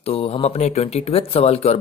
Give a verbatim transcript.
तो हम अपने ट्वेंटी ट्वेल्थ सवाल की ओर